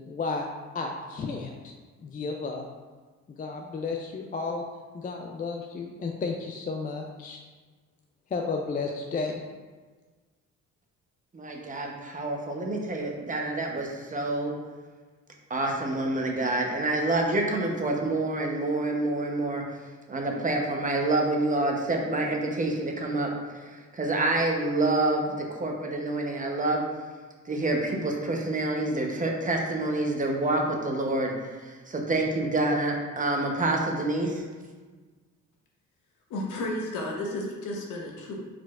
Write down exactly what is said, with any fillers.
why I can't give up. God bless you all. God loves you, and thank you so much. Have a blessed day. My God, powerful. Let me tell you, Donna, that was so awesome, woman of God. And I love, you're coming forth more and more and more and more on the platform. I love when you all accept my invitation to come up, because I love the corporate anointing. I love to hear people's personalities, their testimonies, their walk with the Lord. So thank you, Donna. Um, Apostle Denise. Well, praise God. This has just been a true